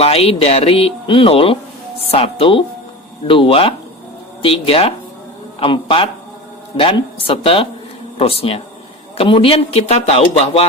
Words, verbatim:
Mulai dari nol, satu, dua, tiga, empat, dan seterusnya. Kemudian kita tahu bahwa